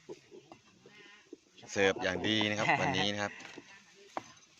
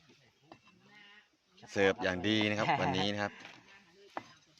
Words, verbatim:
เสิร์ฟอย่างดีนะครับวันนี้นะครับ